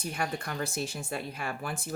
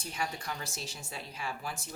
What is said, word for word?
to have the conversations that you have. Once you